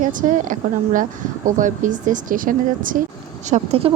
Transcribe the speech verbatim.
ঠিক আছে, এখন আমরা ওভারব্রিজ দিয়ে স্টেশনে যাচ্ছি। সব থেকে